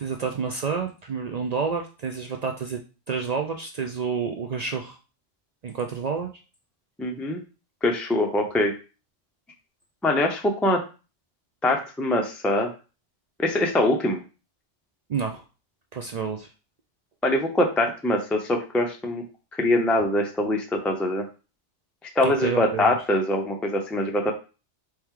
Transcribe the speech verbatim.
tens a tarte de maçã, primeiro um dólar, tens as batatas em três dólares, tens o, o cachorro em quatro dólares. Uhum. Cachorro, ok. Mano, eu acho que vou com a tarte de maçã. Este, este é o último. Não, próximo é o último. Olha, eu vou com a tarte de maçã só porque eu acho que não queria nada desta lista, estás a ver? Isto talvez Ok, as ok. batatas ou alguma coisa assim, mas as batatas